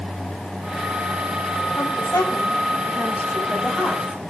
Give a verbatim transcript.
Of the seven comes to the house.